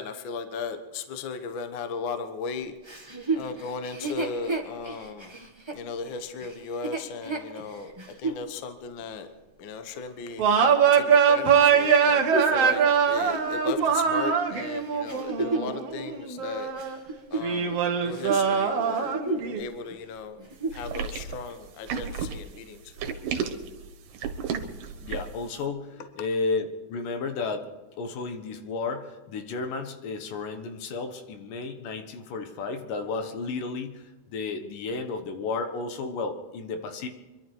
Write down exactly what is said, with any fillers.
And I feel like that specific event had a lot of weight uh, going into, um, you know, the history of the U S And, you know, I think that's something that, you know, shouldn't be. It, it left its mark, and, you know, it did a lot of things that um, were history, able to, you know, have a strong identity in meetings. Yeah, also, uh, remember that also in this war, the Germans uh, surrendered themselves in May nineteen forty-five. That was literally the, the end of the war. Also, well, in the Pacific,